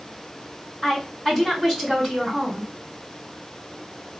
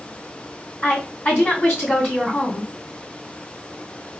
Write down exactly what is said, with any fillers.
I, I do not wish to go to your home.